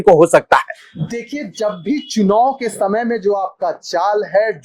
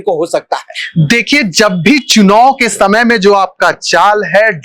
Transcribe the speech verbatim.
को हो सकता है। देखिए, जब भी चुनाव के समय में जो आपका चाल है,